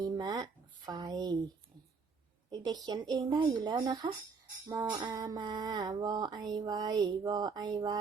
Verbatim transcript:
มะไฟเด็กๆเขียนเองได้อยู่แล้วนะคะมออามาวอไอไววอไอไว